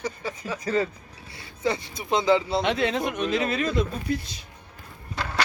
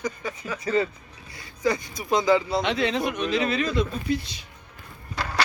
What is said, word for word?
Siktir et. Sen Tufan derdini anlatıyorsun. Hadi en azından öneri veriyor da bu piç